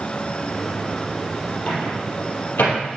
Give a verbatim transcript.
(no speech)